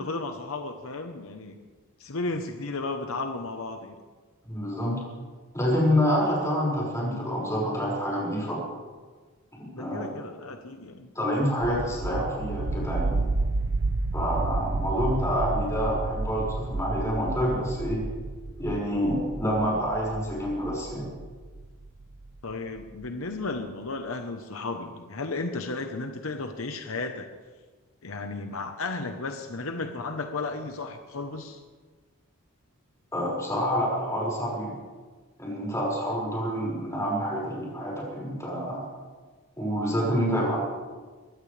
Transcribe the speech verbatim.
خدها مع صحابك، فاهم يعني، اكسبيرينس جديده بقى، بتعاملوا مع بعض يعني. بالظبط. لكن عارف طبعا انت فاهم تبقى مظبط رايح في حاجة نضيفة. ده كده آه، كده ده اكيد يعني. طالعين في حاجة تستريحوا فيها كده يعني. فالموضوع بتاع أهلي ده بحب برضه أسافر مع أهلي زي ما قلت لك، بس إيه يعني لما أبقى عايز أنسجم بس يعني. طيب بالنسبه لموضوع الاهل والصحاب، هل انت شايف ان انت تقدر تعيش حياتك يعني مع اهلك بس من غير ما يكون عندك ولا اي صاحب خالص؟ أه بصراحة لأ، الحوار ده صعب جدا. إن أنت أصحابك دول من أهم الحاجات اللي في حياتك يعني. أنت وبالذات إن أنت يبقى